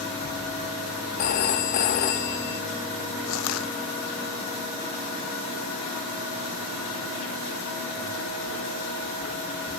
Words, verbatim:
(no speech)